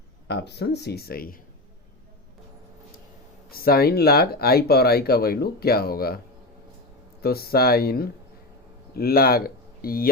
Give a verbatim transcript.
Option C सही है। Sign log I power आई का वैल्यू क्या होगा? तो साइन लॉग